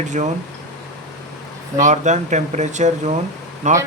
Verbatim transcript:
zone, northern temperature zone, not